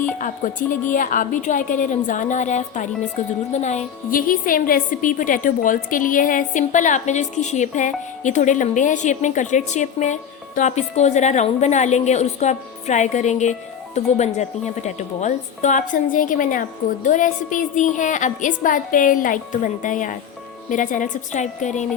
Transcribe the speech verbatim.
आपको अच्छी लगी है आप भी ट्राई करें। रमज़ान आ रहा है, इफ्तारी में इसको ज़रूर बनाएं। यही सेम रेसिपी पोटैटो बॉल्स के लिए है। सिंपल आप में जो इसकी शेप है ये थोड़े लंबे हैं शेप में, कटलेट शेप में है, तो आप इसको ज़रा राउंड बना लेंगे और उसको आप फ्राई करेंगे तो वो बन जाती हैं पोटैटो बॉल्स। तो आप समझें कि मैंने आपको दो रेसिपीज़ दी हैं। अब इस बात पे लाइक तो बनता है यार, मेरा चैनल सब्सक्राइब करें।